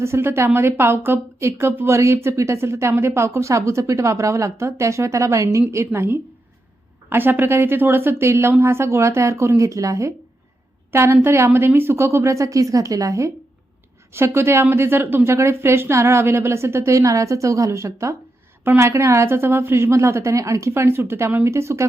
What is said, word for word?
असेल तर त्यामध्ये पाव कप एक कप वरईचं पीठ असेल तर त्यामध्ये पाव कप शाबूचं पीठ वापरावं लागतं, त्याशिवाय त्याला बाइंडिंग येत नाही। अशा प्रकारे इथे थोडंसं तेल लावून हा असा गोळा तयार करून घेतलेला आहे। त्यानंतर यामध्ये मी सुका खोबऱ्याचा किस घातलेला आहे। शक्यतो यामध्ये जर तुमच्याकडे फ्रेश नारळ अवेलेबल असेल तर ते नारळाचा चव घालू शकता, पण माझ्याकडे नारळाचा चव हा फ्रीजमधला होता त्याने आणखी पाणी सुटतं, त्यामुळे मी ते सुक्या